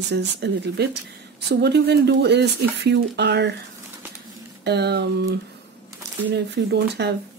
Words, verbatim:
a little bit. So what you can do is, if you are um, you know if you don't have